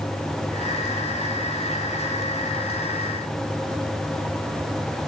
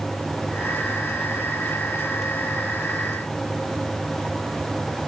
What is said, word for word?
(no speech)